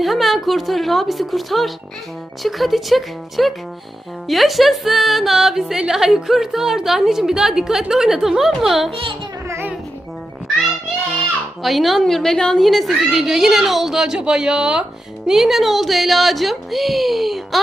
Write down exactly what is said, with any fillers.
Hemen kurtarır. Abisi kurtar. Çık hadi çık. Çık. Yaşasın. Abisi Ela'yı kurtardı. Anneciğim bir daha dikkatli oyna, tamam mı? Ay inanmıyorum. Ela'nın yine sesi geliyor. Yine ne oldu acaba ya? Yine ne oldu Ela'cığım?